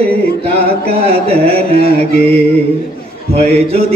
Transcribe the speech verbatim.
টাকা দেন আগে হয় যদি